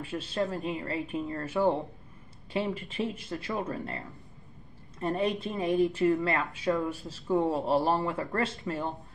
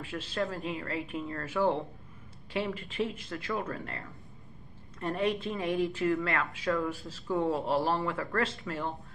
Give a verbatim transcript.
just seventeen or eighteen years old, came to teach the children there. An eighteen eighty-two map shows the school along with a grist mill